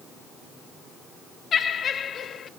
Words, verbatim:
(no speech)